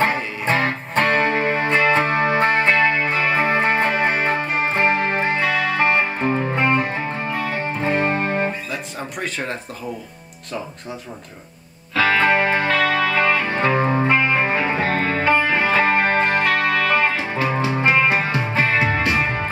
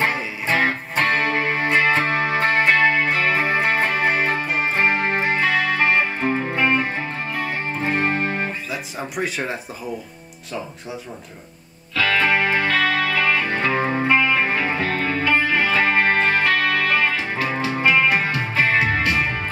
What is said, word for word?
That's, I'm pretty sure that's the whole song, so let's run through it.